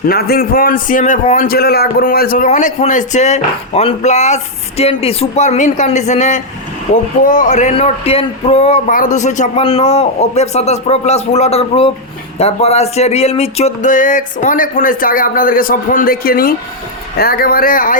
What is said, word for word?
Nothing phone CMA phone ছিল আকবর mobile সবে অনেক ফোন এসছে। ওয়ানপ্লাস টেনটি সুপার মিন কন্ডিশনে, ওপো রেনো টেন প্রো বারো দুশো ছাপ্পান্ন, ওপো সাতাশ প্রো প্লাস ফুল ওয়াটার প্রুফ, তারপর আসছে রিয়েলমি চোদ্দো এক্স, অনেক ফোন এসছে। আগে আপনাদেরকে সব ফোন দেখিয়ে নিই একেবারে।